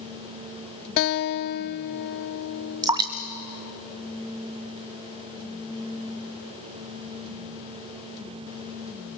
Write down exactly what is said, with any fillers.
(no speech)